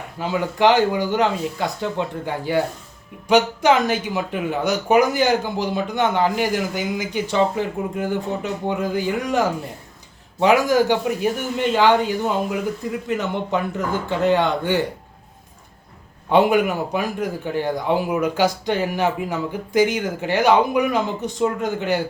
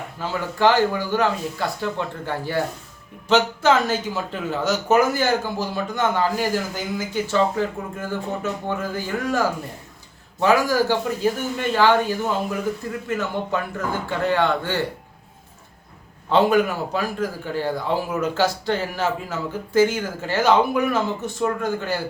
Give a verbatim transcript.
நம்மளுக்காக இவ்வளோ தூரம் அவங்க கஷ்டப்பட்டுருக்காங்க. பெத்த அன்னைக்கு மட்டும் இல்லை, அதாவது குழந்தையாக இருக்கும்போது மட்டும்தான் அந்த அன்னைய தினத்தை இன்றைக்கி சாக்லேட் கொடுக்குறது, ஃபோட்டோ போடுறது எல்லாமே. வளர்ந்ததுக்கப்புறம் எதுவுமே யாரும் எதுவும் அவங்களுக்கு திருப்பி நம்ம பண்ணுறது கிடையாது. அவங்களுக்கு நம்ம பண்ணுறது கிடையாது. அவங்களோட கஷ்டம் என்ன அப்படின்னு நமக்கு தெரிகிறது கிடையாது. அவங்களும் நமக்கு சொல்கிறது கிடையாது.